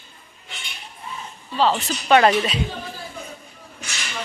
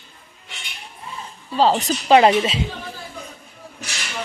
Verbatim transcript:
Wow, super ಆಗಿದೆ.